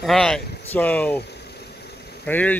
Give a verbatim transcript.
All right, so right here you